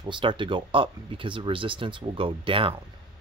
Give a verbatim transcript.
will start to go up because the resistance will go down.